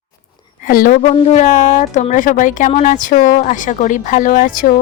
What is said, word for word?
Hello বন্ধুরা, তোমরা সবাই কেমন আছো? আশা করি ভালো আছো।